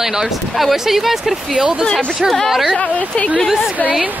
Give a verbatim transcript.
I wish that you guys could feel the temperature of water through the screen.